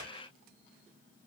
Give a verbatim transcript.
(no speech)